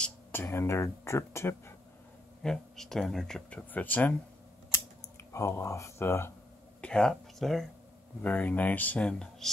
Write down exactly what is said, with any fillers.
Standard drip tip. Yeah, standard drip tip fits in. Pull off the cap there. Very nice and